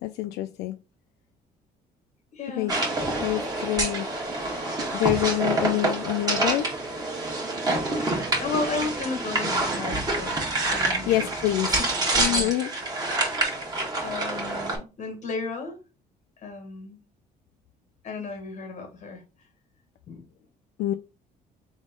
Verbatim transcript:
That's interesting. Yeah. Okay. There's any any other? Yes, please. Mm-hmm. Uh, then Clairo. Um, I don't know if you heard about her. Mm.